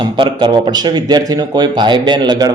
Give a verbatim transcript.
સંપર્ક કરવો પડશે. વિદ્યાર્થીનું કોઈ ભાઈ બહેન લગાડવા